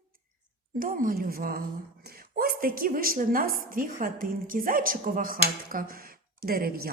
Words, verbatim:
Домалювала. Ось такі вийшли в нас дві хатинки. Зайчикова хатка дерев'яна.